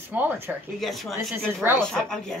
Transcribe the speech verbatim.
Smaller turkey. He gets one. This is his relative. I'll get it.